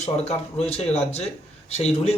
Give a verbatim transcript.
সরকার রয়েছে রাজ্যে, সেই রুলিং